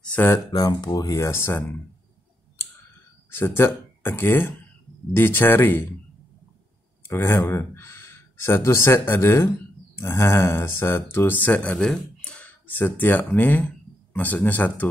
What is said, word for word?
set lampu hiasan. Setiap okey dicari. Okey. Satu set ada. Ha, satu set ada. Setiap ni maksudnya satu.